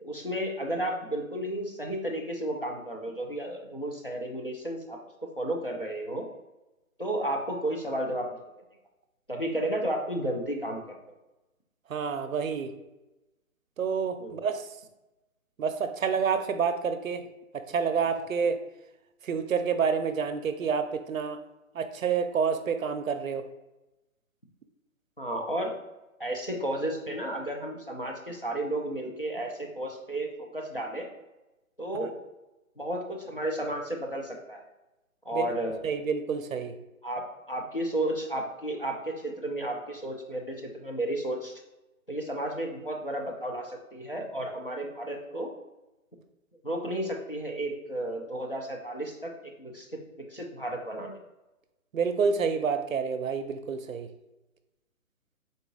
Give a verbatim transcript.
उसमें अगर आप बिल्कुल ही सही तरीके से वो काम कर रहे हो, जो भी रूल्स है, रेगुलेशंस आप उसको फॉलो कर रहे हो, तो आपको कोई सवाल जवाब नहीं करेगा। तभी करेगा जब आप कोई गलती काम कर रहे हाँ वही तो हो। बस बस अच्छा लगा आपसे बात करके। अच्छा लगा आपके फ्यूचर के बारे में जान के कि आप इतना अच्छे कॉज पे काम कर रहे हो। हाँ, और ऐसे कॉजेस पे ना अगर हम समाज के सारे लोग मिलके ऐसे कॉज पे फोकस डालें तो हाँ बहुत कुछ हमारे समाज से बदल सकता है। और बिल्कुल सही, बिल्कुल सही। आप आपकी सोच, आपकी आपके क्षेत्र में आपकी सोच, मेरे क्षेत्र में मेरी सोच, तो ये समाज में एक बहुत बड़ा बदलाव ला सकती है और हमारे भारत को रोक नहीं सकती है एक दो हजार सैंतालीस तक एक विकसित विकसित भारत बनाने। बिल्कुल सही बात कह रहे हो भाई, बिल्कुल सही।